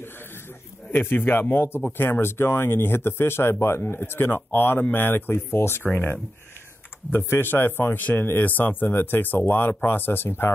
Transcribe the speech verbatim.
if you've got multiple cameras going and you hit the fisheye button, it's going to automatically full screen it. The fisheye function is something that takes a lot of processing power